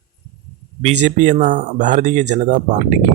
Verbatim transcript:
B J P എന്ന ഭാരതീയ ജനതാ പാർട്ടിക്ക്